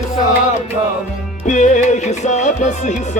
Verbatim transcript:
बेहिसाब बस हिसाब